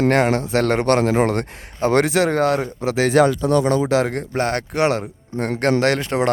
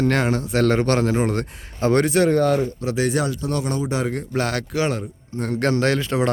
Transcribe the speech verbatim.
തന്നെയാണ് സെല്ലർ പറഞ്ഞിട്ടുള്ളത്. അപ്പോൾ ഒരു ചെറുകാറ്, പ്രത്യേകിച്ച് അൾട്ട നോക്കണ കൂട്ടുകാർക്ക് ബ്ലാക്ക് കളർ നിങ്ങൾക്ക് എന്തായാലും ഇഷ്ടപ്പെടാം.